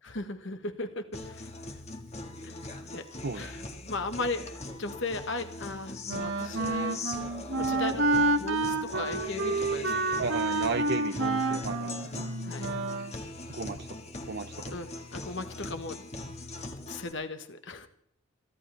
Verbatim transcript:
もうね。ま、あんまり女性あいああ、私の時代だとモームスとか エーケービー とかでしたけど。だからね、アイケービー とかですよ、はい。ゴマキとかゴマキとか。うん、あ、ゴマキとかも世代ですね。